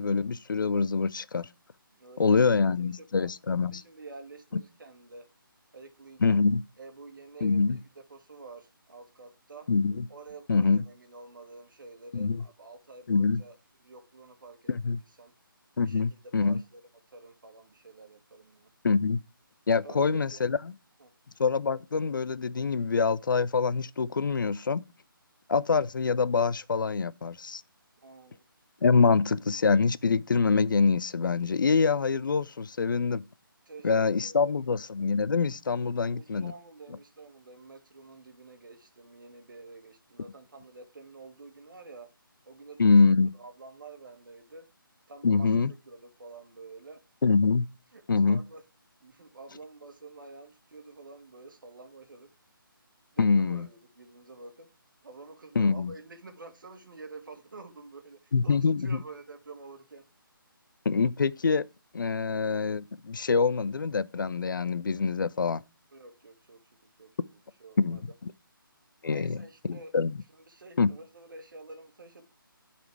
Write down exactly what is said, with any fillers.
böyle bir sürü ıvır zıvır çıkar. Evet, Oluyor yani şimdi ister koltukları istemez. şimdi yerleştirirken de Hı hı. ayıklayacağım. E, bu yeni Hı evimde hı. bir deposu var alt katta. Hı hı. Oraya Hı hı. koyacağım emin olmadığım Hı şeyleri. hı. Abi altı ay Hı hı. boyunca yokluğunu fark Hı hı. etmediysem Hı bir hı. şekilde Hı hı. bağışlarım, atarım falan bir şeyler yaparım yani. Hı hı. Ya koy Öyle bir mesela, Heh, sonra baktın böyle dediğin gibi bir altı ay falan hiç dokunmuyorsun. Atarsın ya da bağış falan yaparsın. aynen. En mantıklısı yani hiç biriktirmemek en iyisi bence. İyi ya, hayırlı olsun, sevindim. Ee, Teşekkür ederim. İstanbul'dasın yine değil mi? İstanbul'dan gitmedin. İstanbul'dayım, İstanbul'dayım. Metronun dibine geçtim. Yeni bir eve geçtim. Zaten tam da depremin olduğu gün var ya. O gün de Hmm. taşınıyordum. Ablamlar bendeydi. Tam Hı masa hı. çekiyorduk falan böyle. Hı hı. Hı hı. Sonra ablam masanın ayağını tutuyordu falan böyle sallan başladık. Deprem Hmm. oluyordu birbirimize bakıp. Ablama kızıyorum. Hmm. Abla elindekini bıraksana şunu yere falan oldum böyle. O da tutuyor böyle deprem olurken. Peki eee, bir şey olmadı değil mi depremde, yani birinize falan? Yok yok çok şükür çok şükür bir şey Hı. olmadı. İyi, iyi. Neyse İyi. işte şimdi şey Hı ıvır zıvır eşyalarımı taşıdım.